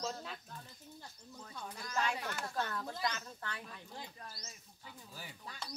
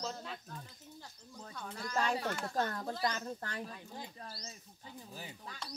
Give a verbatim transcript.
bốn nát tay tổ cả con ta không tay